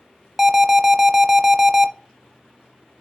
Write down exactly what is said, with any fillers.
(no speech)